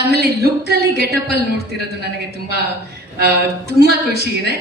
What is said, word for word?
ಆಮೇಲೆ ಲುಕ್ ಅಲ್ಲಿ ಗೆಟಪ್ ಅಲ್ಲಿ ನೋಡ್ತಿರೋದು ನನಗೆ ತುಂಬಾ ತುಂಬಾ ಖುಷಿ ಇದೆ.